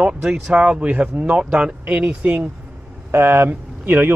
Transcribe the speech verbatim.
Not detailed. We have not done anything. Um, you know, you'll